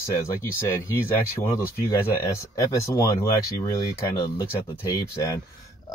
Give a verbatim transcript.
says, like you said, he's actually one of those few guys at F S one who actually really kind of looks at the tapes and